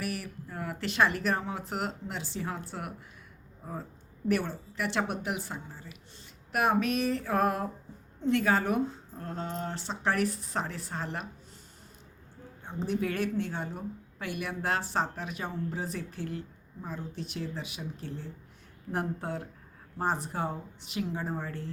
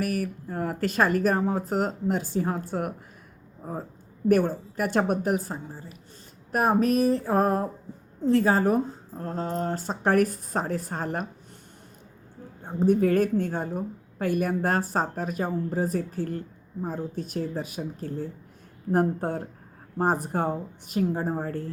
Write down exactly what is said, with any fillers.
आणि ते शालिग्रामाचं नरसिंहाचं देवळं त्याच्याबद्दल सांगणार आहे. तर आम्ही निघालो सकाळी साडेसहाला, अगदी वेळेत निघालो. पहिल्यांदा सातारच्या उंब्रज येथील मारुतीचे दर्शन केले, नंतर माझगाव, शिंगणवाडी,